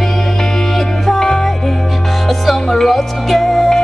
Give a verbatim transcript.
inviting, a summer road together.